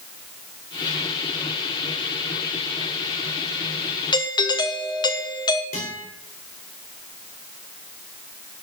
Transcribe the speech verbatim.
(no speech)